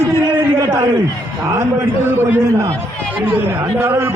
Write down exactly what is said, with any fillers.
கேட்டார்கள். நான் படித்தது கொஞ்சம் தான், அந்த அளவு